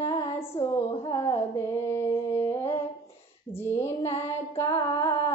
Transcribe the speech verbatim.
सोहबे जिनका